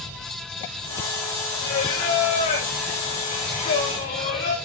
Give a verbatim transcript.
(no speech)